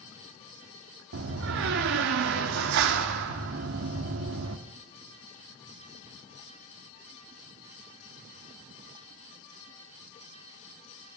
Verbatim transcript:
(no speech)